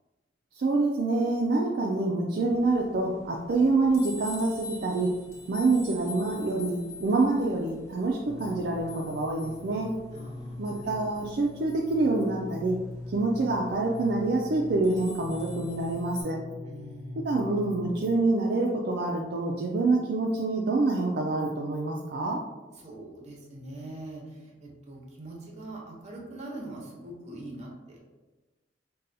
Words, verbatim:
そうですね。何かに夢中になると、あっという間に時間が過ぎたり、毎日が今より、今までより楽しく感じられることが多いですね。まああ、た、集中できるようになったり、気持ちが明るくなりやすいという変化もよく見られます。普段夢中になれることがあると、自分の気持ちにどんな変化があると思いますか？